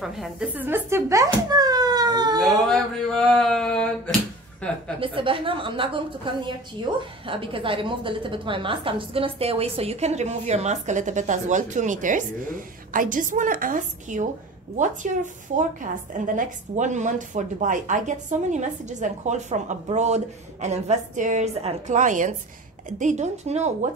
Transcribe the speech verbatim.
from him. This is Mister Behnam. Hello everyone. Mister Behnam, I'm not going to come near to you uh, because I removed a little bit my mask. I'm just going to stay away so you can remove your mask a little bit as well, two meters. I just want to ask you, what's your forecast in the next one month for Dubai? I get so many messages and calls from abroad and investors and clients. They don't know what